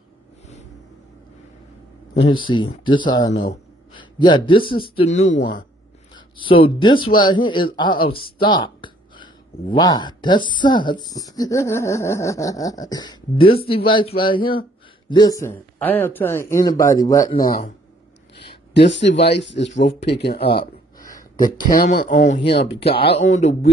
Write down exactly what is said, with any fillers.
Let's see. This how I know. Yeah, this is the new one. So this right here is out of stock. Wow, that sucks. This device right here, listen, I am telling anybody right now, this device is worth picking up. The camera on here, because I own the